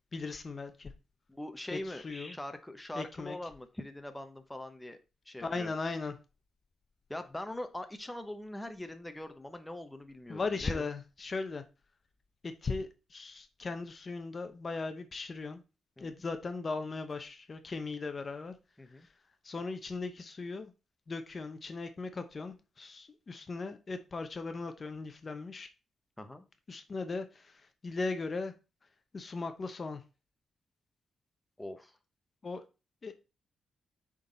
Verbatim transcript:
Bilirsin belki. Bu şey Et mi? suyu, Şarkı şarkılı ekmek. olan mı? Tridine bandım falan diye şey Aynen yapıyor. aynen. Ya ben onu A- İç Anadolu'nun her yerinde gördüm ama ne olduğunu Var bilmiyorum. Ne o? işte şöyle. Eti s- kendi suyunda bayağı bir pişiriyorsun. Hı Et zaten dağılmaya başlıyor kemiğiyle beraber. hı hı. Sonra içindeki suyu döküyorsun. İçine ekmek atıyorsun. s- Üstüne et parçalarını atıyorsun liflenmiş. Aha. Üstüne de dileğe göre sumaklı soğan. Of. O e-